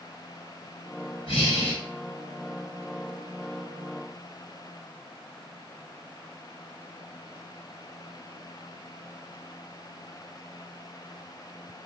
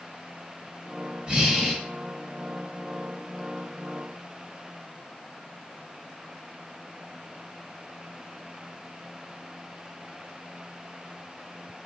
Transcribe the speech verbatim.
(no speech)